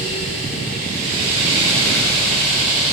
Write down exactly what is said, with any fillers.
(no speech)